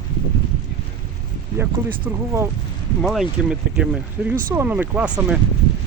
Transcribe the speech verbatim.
Я колись торгував маленькими такими Фергюсонами, класами.